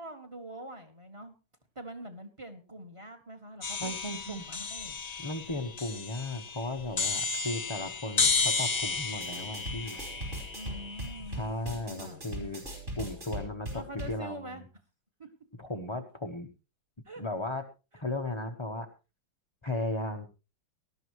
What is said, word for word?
ลองดูว่าไหวไหมเนาะแต่มันเหมือนมันเปลี่ยนกลุ่มยากไหมคะแล้วก็เปลี่ยนกลุ่มมาให้มันเปลี่ยนกลุ่มยากเพราะว่าแบบว่าคือแต่ละคนเขาจับกลุ่มหมดแล้วพี่ใช่เราคือกลุ่มซวยมันมาตกที่เราผมว่าผมแบบว่าเขาเรียกไงนะแปลว่าพยายาม